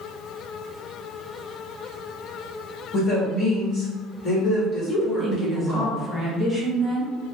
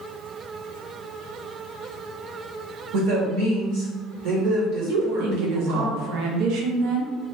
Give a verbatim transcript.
Without means, they lived as poor people. You think it is all for ambition, then?